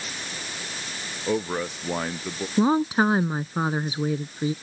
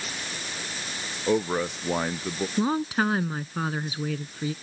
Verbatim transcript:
Over us winds the book. Long time my father has waited for you.